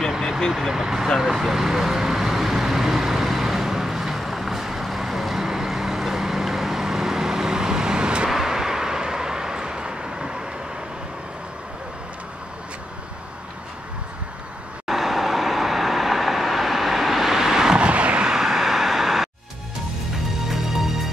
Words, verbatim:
Emniyete gidelim bak, bir tane geldi.